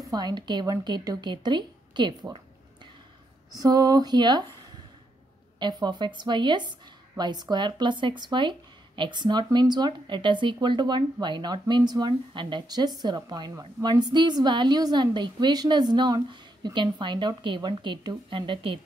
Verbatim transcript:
find K one, K two, K three, K four. So here f of xy is y square plus xy. X naught means what? It is equal to one. Y naught means one. And h is zero point one. Once these values and the equation is known, you can find out K one, K two and K